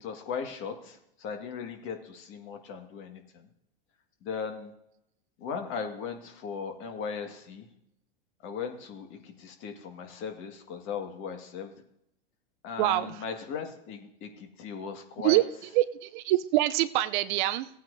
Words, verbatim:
it was quite short, so I didn't really get to see much and do anything. Then when I went for N Y S C, I went to Ekiti State for my service because that was where I served. Wow. And my experience in Ekiti was Did quite. you, did you, did you eat plenty pounded yam?